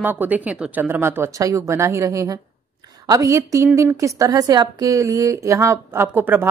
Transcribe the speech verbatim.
चंद्रमा को देखें तो चंद्रमा तो अच्छा योग बना ही रहे हैं। अब ये तीन दिन किस तरह से आपके लिए यहाँ आपको प्रभाव